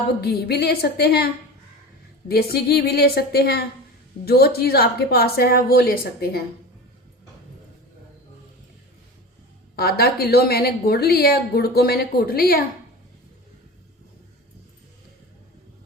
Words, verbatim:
आप घी भी ले सकते हैं, देसी घी भी ले सकते हैं, जो चीज आपके पास है वो ले सकते हैं। आधा किलो मैंने गुड़ लिया, गुड़ को मैंने कूट लिया।